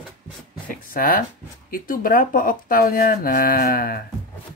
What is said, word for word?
heksa itu berapa oktalnya? Nah,